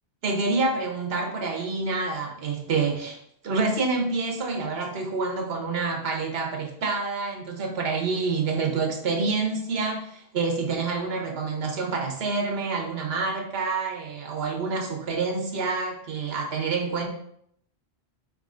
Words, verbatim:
Te quería preguntar por ahí nada, este, recién empiezo y la verdad estoy jugando con una paleta prestada, entonces por ahí desde tu experiencia, eh, si tenés alguna recomendación para hacerme, alguna marca, eh, o alguna sugerencia que a tener en cuenta.